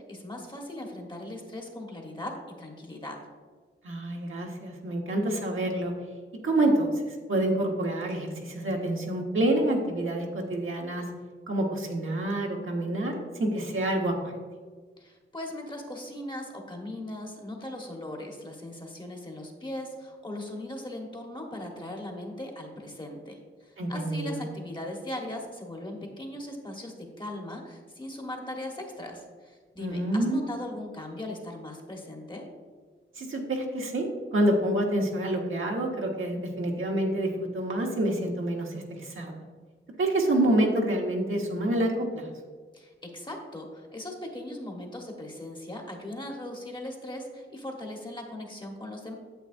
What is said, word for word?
es más fácil enfrentar el estrés con claridad y tranquilidad. Ay, gracias, me encanta saberlo. ¿Y cómo entonces puedo incorporar ejercicios de atención plena en actividades cotidianas como cocinar o caminar sin que sea algo aparte? Pues mientras cocinas o caminas, nota los olores, las sensaciones en los pies o los sonidos del entorno para atraer la mente al presente. Así las Entendido. actividades diarias se vuelven pequeños espacios de calma sin sumar tareas extras. Dime, ¿has Mm, notado algún cambio al estar más presente? Si supieras que sí, cuando pongo atención a lo que hago, creo que definitivamente disfruto más y me siento menos estresada. ¿Tú crees que esos momentos realmente suman a largo plazo? Exacto, esos pequeños momentos de presencia ayudan a reducir el estrés y fortalecen la conexión con los demás.